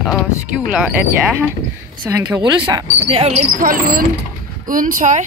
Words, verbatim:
og skjuler, at jeg er her, så han kan rulle sig. Det er jo lidt koldt uden, uden tøj.